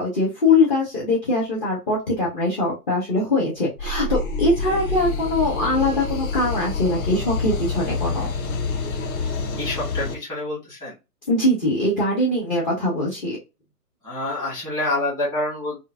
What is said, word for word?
ওই যে ফুল গাছ দেখে আসলে তারপর থেকে আপনার এই শখটা আসলে হয়েছে। তো এছাড়া কি আর কোনো আলাদা কোনো কারণ আছে নাকি এই শখের পিছনে কোনো? এই শখটার পিছনে বলতেছেন? জি, জি, এই গার্ডেনিং এর কথা বলছি। আ আসলে আলাদা কারণ বল